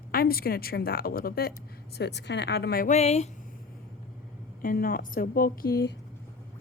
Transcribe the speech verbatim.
I'm just going to trim that a little bit so it's kind of out of my way and not so bulky.